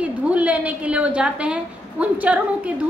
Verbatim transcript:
धूल लेने के लिए वो जाते हैं, उन चरणों की धूल